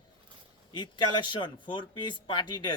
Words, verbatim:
Eid collection four piece party dress